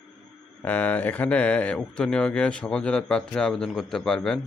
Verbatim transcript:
এখানে উক্ত নিয়োগে সকল জেলার প্রার্থীরা আবেদন করতে পারবেন।